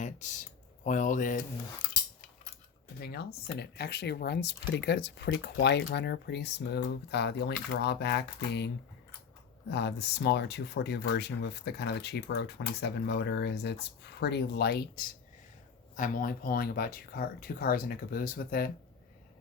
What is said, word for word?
it, oiled it, and everything else, and it actually runs pretty good. It's a pretty quiet runner, pretty smooth. Uh, the only drawback being uh, the smaller two forty version with the kind of the cheaper oh twenty-seven motor is it's pretty light. I'm only pulling about two car two cars in a caboose with it.